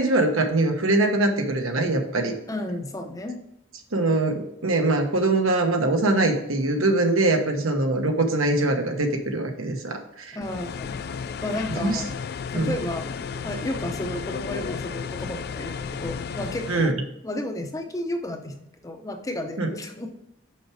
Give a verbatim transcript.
ビジュアルかには触れなくなってくるじゃない、やっぱり。うん、そうね。そのね、まあ子供がまだ幼いっていう部分で、やっぱりその露骨な意地悪が出てくるわけでさ。うん。まあなんか、例えば、あ、よく遊ぶ子供でも遊ぶ男の子っていうと、まあ結構、うん、まあでもね、最近良くなってきたけど、まあ手が出るけど、うん